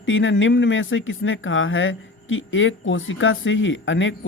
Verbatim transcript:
तीन, निम्न में से किसने कहा है कि एक कोशिका से ही अनेक